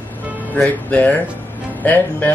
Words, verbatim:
right there, and